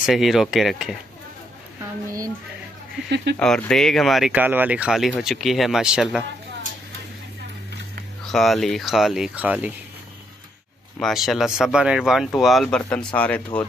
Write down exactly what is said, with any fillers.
सही रोके रखे। आमीन। और देग हमारी काल वाली खाली हो चुकी है माशाल्लाह, खाली खाली खाली माशाल्लाह। सबा ने वन टू आल बर्तन सारे धो